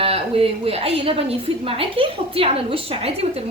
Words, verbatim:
واي لبن يفيد معاكي حطيه على الوش عادي ما